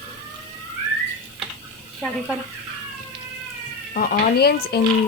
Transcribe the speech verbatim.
Lagi ka na. Oo, onions and